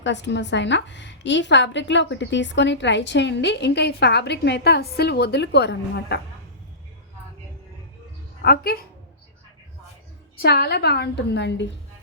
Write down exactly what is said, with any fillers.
Customers అయినా ఈ ఫ్యాబ్రిక్లో ఒకటి తీసుకొని ట్రై చేయండి. ఇంకా ఈ ఫ్యాబ్రిక్ని అయితే అస్సలు వదులుకోరనమాట. ఓకే, చాలా బాగుంటుందండి.